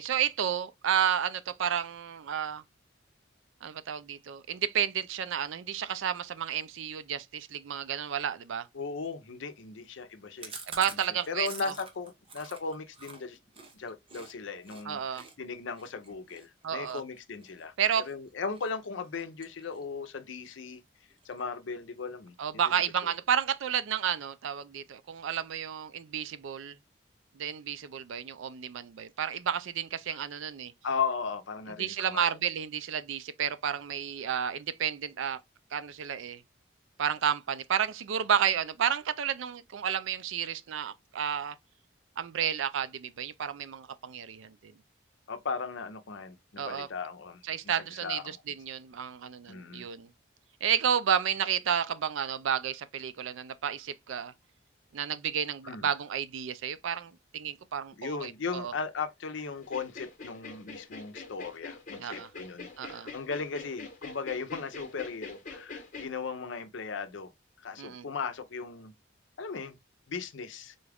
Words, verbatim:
So ito, ah, ano 'to parang, ah, ano ba tawag dito, independent siya na ano, hindi siya kasama sa mga M C U, Justice League, mga gano'n, wala, 'di ba? Oo, hindi, hindi siya, iba siya, eh, Iba iba siya. talagang Pero kuwento. nasa co nasa comics din daw jaw daw sila, eh, nung Oo. tinignan ko sa Google, may Oo. comics din sila. Pero Pero ewan ko lang kung Avengers sila o sa D C, sa Marvel, di ko alam, eh, O hindi baka rin ko ibang sure. ano, parang katulad ng ano, tawag dito, kung alam mo yung Invisible, The Invisible ba yun, yung Omni-Man ba yun? Parang iba kasi din kasi ang ano nun, eh, Ah, oo, oo, parang hindi narinig ko sila nga yun. Marvel, eh, hindi sila D C, pero parang may, ah, independent, ah, ano sila, eh, parang company. Parang siguro baka yung ano, parang katulad nung kung alam mo yung series na, ah, Umbrella Academy ba yun, yung parang may mga kapangyarihan din. Oh, parang naano ko nga yun, Oo, nabalitaan ko, sa Estados nagsalita Unidos ako. din yun ang ano nun, Mm. yun. Eh, ikaw ba may nakita ka bang ano, bagay sa pelikula na napaisip ka, na nagbigay ng ba Hmm. bagong idea sa'yo? Parang tingin ko parang Yun, okey yung, oo. ah, actually yung concept nung mismong istorya, Oo, konsepto nun. oo. Ang galing kasi, kumbaga yung mga superhero, ginawang mga empleyado, kaso Mm. pumasok yung, alam mo yun, business.